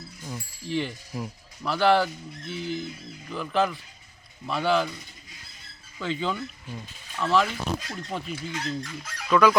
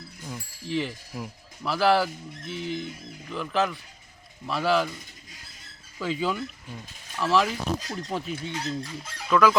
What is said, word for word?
ইয়ে মাদা যে দরকার মাদার প্রয়োজন আমারই তো কুড়ি পঁচিশ বিঘি জমি টোটাল